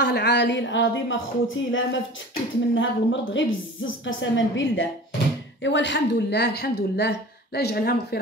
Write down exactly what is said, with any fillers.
العالي العظيم اخوتي لا ما تفكيت من هذا المرض غير بزز قسما بالله. ايوا الحمد لله الحمد لله لا يجعلها مغفرة